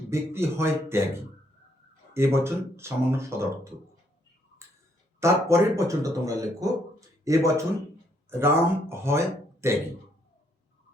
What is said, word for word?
ব্যক্তি হয় ত্যাগী, এ বচন সামান্য সদার্থ। তার পরের বচনটা তোমরা লেখো, এ বচন রাম হয় ত্যাগী।